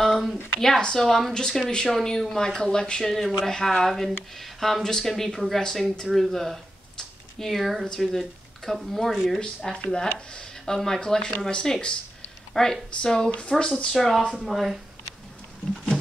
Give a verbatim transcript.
Um, yeah, so I'm just going to be showing you my collection and what I have, and how I'm just going to be progressing through the year, or through the couple more years after that, of my collection of my snakes. Alright, so first let's start off with my